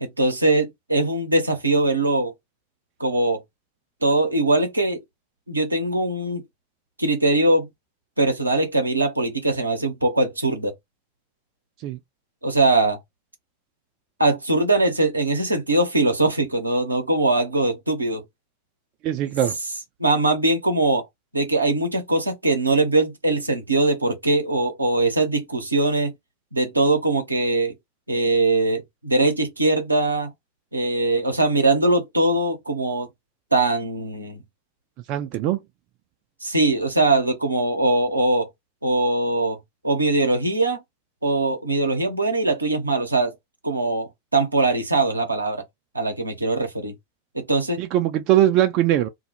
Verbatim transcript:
Entonces es un desafío verlo como todo. Igual es que yo tengo un criterio personal, es que a mí la política se me hace un poco absurda. Sí, O sea, absurda en, el se- en ese sentido filosófico, no, no como algo estúpido. sí, sí, claro. S- Más, más bien como de que hay muchas cosas que no les veo el, el sentido de por qué, o, o esas discusiones de todo como que eh, derecha, izquierda, eh, o sea, mirándolo todo como tan, Interesante, ¿no? sí, o sea, de como, o, o, o, o mi ideología, o mi ideología es buena y la tuya es mala, o sea, como tan polarizado es la palabra a la que me quiero referir. Entonces, Y como que todo es blanco y negro.